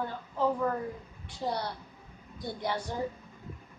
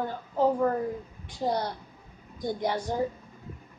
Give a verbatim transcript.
over to the desert.